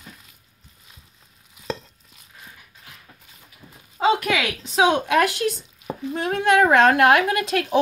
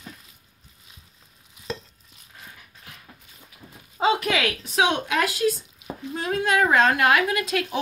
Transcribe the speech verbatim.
Okay, so as she's moving that around, now I'm going to take